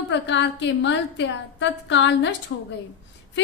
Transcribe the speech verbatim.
प्रकार के मल तत्काल नष्ट हो गए।